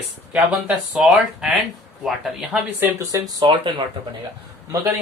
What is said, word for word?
क्या बनता है, सॉल्ट एंड वाटर। यहाँ भी same to same salt and water बनेगा, मगर